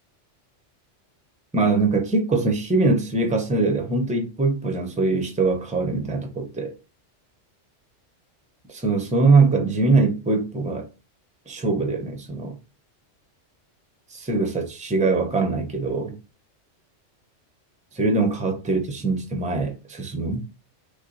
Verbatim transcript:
まあなんか結構その日々の積み重ねで、ね、本当一歩一歩じゃん、そういう人が変わるみたいなところって。その、そのなんか地味な一歩一歩が勝負だよね。その、すぐさ違いわかんないけど、それでも変わってると信じて前へ進む。